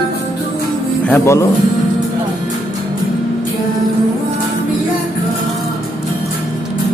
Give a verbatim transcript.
হ্যাঁ বলো।